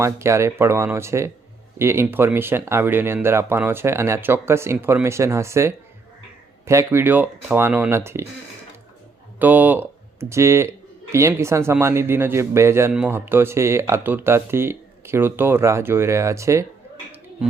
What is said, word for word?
ક્યારે પડવાનો છે એ ઇન્ફોર્મેશન આ વિડીયોની અંદર આપવાનો છે અને આ ચોક્કસ ઇન્ફોર્મેશન હશે, ફેક વિડીયો થવાનો નથી. તો જે પીએમ કિસાન સન્માન નિધિનો જે બે હજારમો હપ્તો છે એ આતુરતાથી ખેડૂતો રાહ જોઈ રહ્યા છે.